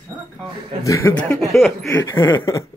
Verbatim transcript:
Huh?